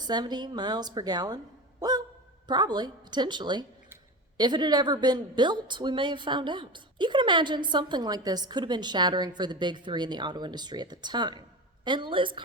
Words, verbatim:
seventy miles per gallon? Well, probably, potentially. If it had ever been built, we may have found out. You can imagine something like this could have been shattering for the big three in the auto industry at the time. And Liz